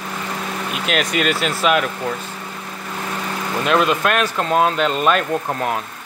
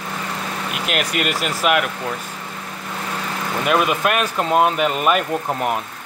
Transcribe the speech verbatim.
You can't see this inside, of course. Whenever the fans come on, that light will come on.